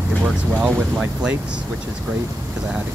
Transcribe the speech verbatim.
It works well with my flakes, which is great because I had to